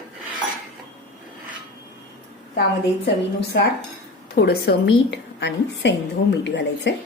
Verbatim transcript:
त्यामध्ये चवीनुसार थोडंसं मीठ आणि सैंधव मीठ घालायचंय.